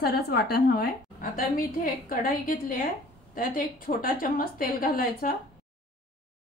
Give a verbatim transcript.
सरस वाटण हवंय। आता मी इथे एक कढाई घेतली आहे, त्यात एक छोटा चम्मच तेल घालायचं।